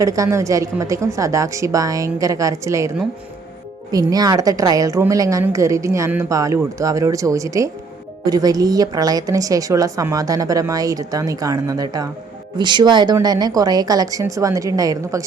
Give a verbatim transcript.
എടുക്കാമെന്ന് വിചാരിക്കുമ്പോഴത്തേക്കും സദാക്ഷി ഭയങ്കര കരച്ചിലായിരുന്നു. പിന്നെ അവിടുത്തെ ട്രയൽ റൂമിലെങ്ങാനും കയറിയിട്ട് ഞാനൊന്ന് പാല് കൊടുത്തു. അവരോട് ചോദിച്ചിട്ട് ഒരു വലിയ പ്രളയത്തിന് ശേഷമുള്ള സമാധാനപരമായ ഇരുത്താണ് നീ കാണുന്നത് കേട്ടോ. വിഷു ആയതുകൊണ്ട് തന്നെ കുറേ കളക്ഷൻസ് വന്നിട്ടുണ്ടായിരുന്നു. പക്ഷെ